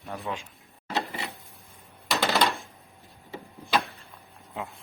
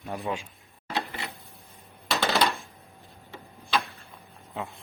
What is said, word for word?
na dworze. O.